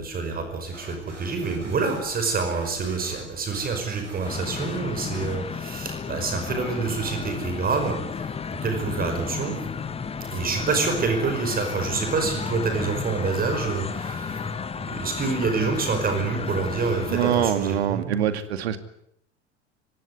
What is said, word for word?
sur les rapports sexuels protégés, mais voilà, ça, ça c'est, aussi, c'est aussi un sujet de conversation, c'est, bah, c'est un phénomène de société qui est grave, auquel il faut faire attention. Et je suis pas sûr qu'à l'école il y ait ça. Enfin, je sais pas si toi tu as des enfants en bas âge, est-ce qu'il y a des gens qui sont intervenus pour leur dire faites non, attention? Non, non, mais moi de toute façon,